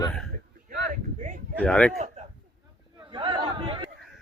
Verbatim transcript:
Jarek.